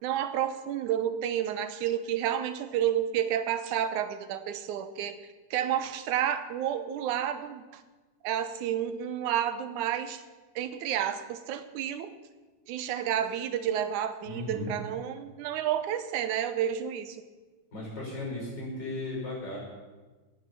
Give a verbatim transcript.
não aprofunda no tema, naquilo que realmente a filosofia quer passar para a vida da pessoa, porque quer mostrar o, o lado, assim, um, um lado mais, entre aspas, tranquilo de enxergar a vida, de levar a vida, para Uhum. não, não enlouquecer, né? Eu vejo isso. Mas para chegar nisso tem que ter bagagem.